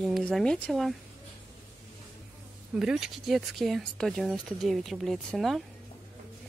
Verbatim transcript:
Я не заметила. Брючки детские, сто девяносто девять рублей цена.